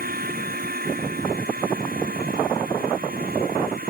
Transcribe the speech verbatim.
(no speech)